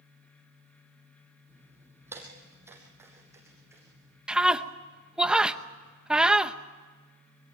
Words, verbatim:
(no speech)